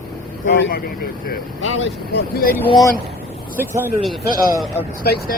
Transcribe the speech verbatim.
How am I going to go to jail? Violation of part two eighty-one, six hundred of the, uh, of the state statute.